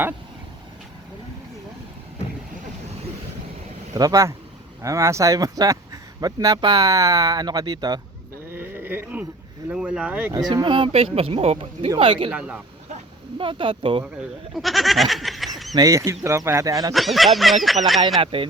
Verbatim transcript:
Tropa, ano masasabi mo sa... Ba't napa... ano ka dito? Eh, walang wala eh. Kaya... Kasi mga face mask mo, hindi ko makikilala. Bata to. Okay. Naiyak yung tropa natin. Anong sasabi mo sa palakayan natin?